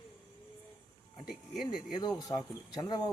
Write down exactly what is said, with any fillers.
అంటే ఏం లేదు, ఏదో ఒక సాకులు. చంద్రబాబు